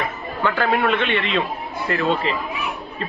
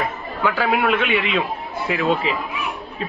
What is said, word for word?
மற்ற மின்விளக்குகள் எரியும். சரி, ஓகே.